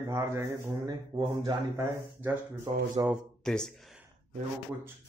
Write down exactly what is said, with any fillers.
बाहर जाएंगे घूमने, वो हम जा नहीं पाए जस्ट बिकॉज ऑफ दिस। मेरे को कुछ